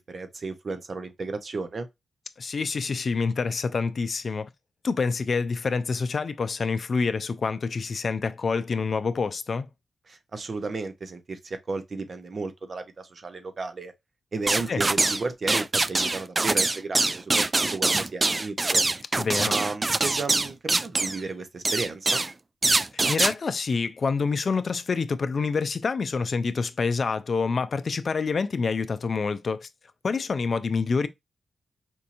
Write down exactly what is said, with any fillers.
differenze influenzano l'integrazione? Sì, sì, sì, sì, mi interessa tantissimo. Tu pensi che le differenze sociali possano influire su quanto ci si sente accolti in un nuovo posto? Assolutamente, sentirsi accolti dipende molto dalla vita sociale locale. Eventi Sì, e reti di quartiere infatti aiutano davvero a integrarsi, soprattutto quando si è all'inizio. vero. Ma mm, ti è già mm, capitato di vivere questa esperienza? In realtà sì, quando mi sono trasferito per l'università mi sono sentito spaesato, ma partecipare agli eventi mi ha aiutato molto. Quali sono i modi migliori